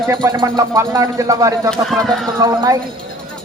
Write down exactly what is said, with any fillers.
మండలం పల్నాడు జిల్లా వారి జత ప్రదర్శనలో ఉన్నాయి.